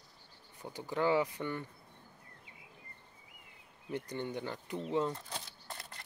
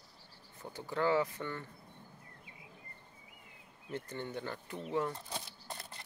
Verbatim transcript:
Fotografen mitten in der Natur.